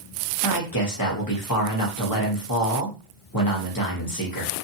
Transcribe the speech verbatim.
I guess that will be far enough to let him fall, went on the Diamond Seeker.